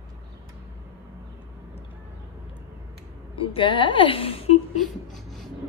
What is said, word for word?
Good.